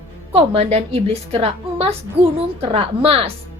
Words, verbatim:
Komandan Iblis Kera Emas Gunung Kera Emas.